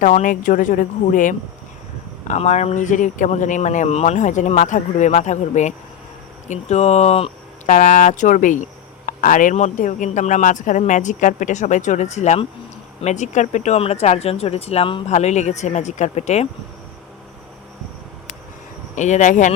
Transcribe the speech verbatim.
হাতটা অনেক জোরে জোরে ঘুরে, আমার নিজেরই কেমন জানি মানে মনে হয় জানি মাথা ঘুরবে মাথা ঘুরবে কিন্তু তারা চড়বেই। আর এর মধ্যেও কিন্তু আমরা মাঝখানে ম্যাজিক কার্পেটে সবাই চড়েছিলাম, ম্যাজিক কার্পেটেও আমরা চারজন চড়েছিলাম, ভালোই লেগেছে ম্যাজিক কার্পেটে। এই যে দেখেন